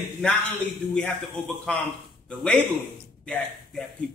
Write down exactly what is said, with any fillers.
Not only do we have to overcome the labeling that, that people